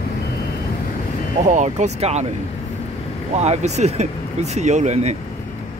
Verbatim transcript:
哦 ，Coast Guard， 哇，还不是不是游轮呢。